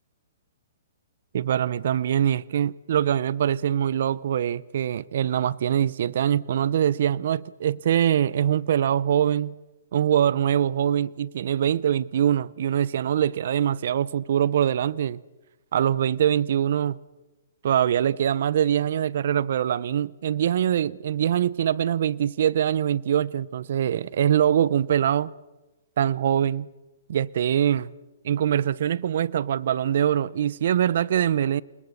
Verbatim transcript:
Y para mí también, y es que lo que a mí me parece muy loco es que él nada más tiene diecisiete años. Uno antes decía, no, este, este es un pelado joven, un jugador nuevo, joven, y tiene veinte veintiuno. Y uno decía, no, le queda demasiado futuro por delante. A los veinte veintiuno todavía le queda más de diez años de carrera, pero Lamine en diez años, de, en diez años tiene apenas veintisiete años, veintiocho. Entonces es loco que un pelado tan joven ya esté en conversaciones como esta para el Balón de Oro. Y sí es verdad que Dembélé